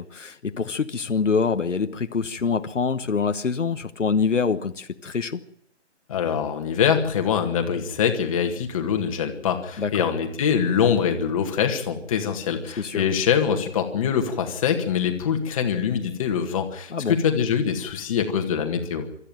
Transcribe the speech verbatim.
Et pour ceux qui sont dehors, bah, il y a des précautions à prendre selon la saison, surtout en hiver ou quand il fait très chaud? Alors, en hiver, prévois un abri sec et vérifie que l'eau ne gèle pas. Et D'accord, en été, l'ombre et de l'eau fraîche sont essentielles. c'est Et sûr. les chèvres supportent mieux le froid sec, mais les poules craignent l'humidité et le vent. Ah Est-ce que bon? tu as déjà eu des soucis à cause de la météo?